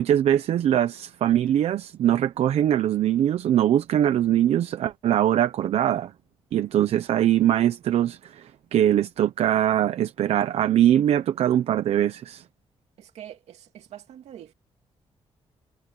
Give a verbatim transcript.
Muchas veces las familias no recogen a los niños, no buscan a los niños a la hora acordada. Y entonces hay maestros que les toca esperar. A mí me ha tocado un par de veces. Es que es, es bastante difícil.